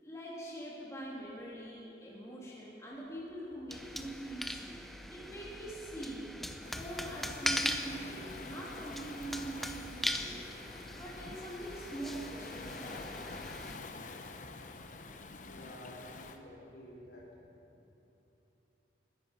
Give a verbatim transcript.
like shaped by memory, emotion, and the people who make me feel seen. It made me see home as something different, not something easy, but like something small and quiet. Yeah, I also agree with that.